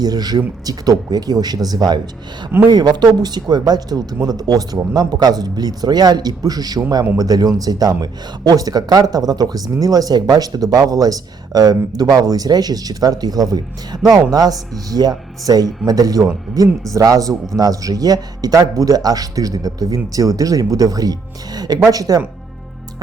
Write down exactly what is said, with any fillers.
режим Тік-Току, як його ще називають. Ми в автобусі, як бачите, летимо над островом. Нам показують Бліц-Рояль і пишуть, що ми маємо медальйон Сайтами. Ось така карта, вона трохи змінилася, як бачите, додавались, е, додавались речі з четвертої глави. Ну а у нас є цей медальйон. Він зразу в нас вже є, і так буде аж тиждень, тобто він цілий тиждень буде в грі. Як бачите,